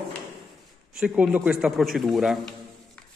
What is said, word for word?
secondo questa procedura.